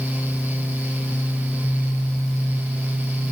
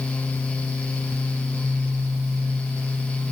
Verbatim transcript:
(no speech)